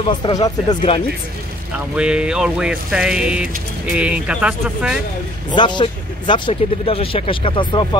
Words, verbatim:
Chyba strażacy bez granic. And we always stay in catastrophe. Zawsze, zawsze kiedy wydarzy się jakaś katastrofa,